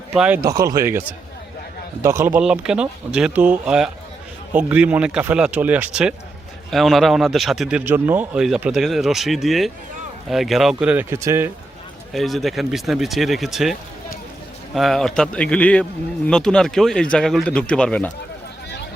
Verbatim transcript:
প্রায় দখল হয়ে গেছে। দখল বললাম কেন, যেহেতু অগ্রিম অনেক কাফেলা চলে আসছে, ওনারা ওনাদের সাথীদের জন্য ওই আপনাদের রশি দিয়ে ঘেরাও করে রেখেছে। এই যে দেখেন বিছনা বিছিয়ে রেখেছে, অর্থাৎ এগুলি নতুন আর কেউ এই জায়গাগুলিতে ঢুকতে পারবে না।